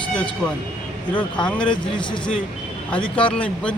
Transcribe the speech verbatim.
తెచ్చుకోవాలి. ఈరోజు కాంగ్రెస్ తీసేసి అధికారులను ఇబ్బంది